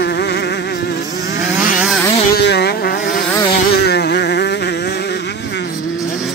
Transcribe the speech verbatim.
(no speech)